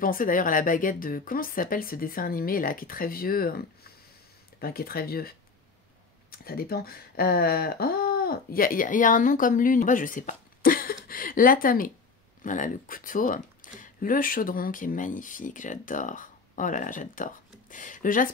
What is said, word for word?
pensais d'ailleurs à la baguette de... Comment ça s'appelle ce dessin animé là, qui est très vieux? Enfin, qui est très vieux. Ça dépend. Euh... Oh, il y a, y, a, y a un nom comme l'une. Bah, je sais pas. L'atame. Voilà, le couteau. Le chaudron qui est magnifique, j'adore. Oh là là, j'adore. Le jasper